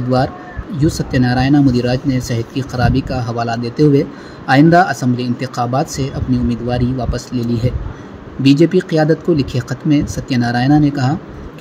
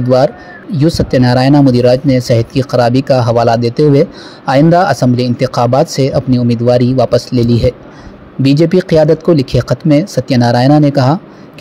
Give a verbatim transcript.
उम्मीदवार यू सत्यनारायण मुदिराज ने सेहत की खराबी का हवाला देते हुए आइंदा असम्बली इंतखाबात से अपनी उम्मीदवारी वापस ले ली है। बीजेपी क़यादत को लिखे ख़त में सत्यनारायण ने कहा